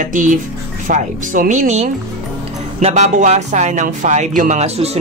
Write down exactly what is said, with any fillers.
negative five. So meaning, nababawasan ng five yung mga susunod